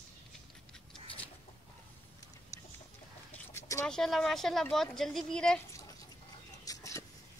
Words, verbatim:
माशाल्लाह माशाल्लाह बहुत जल्दी पी रहे।